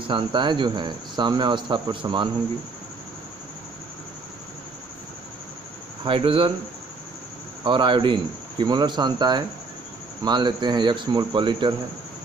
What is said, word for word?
निशानताएँ जो हैं साम्यावस्था पर समान होंगी। हाइड्रोजन और आयोडीन की मोलर सांताएँ मान लेते हैं यक्स मोल पर लीटर है।